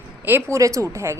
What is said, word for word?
ਇਹ ਪੂਰੇ ਸੂਟ ਹੈਗੇ।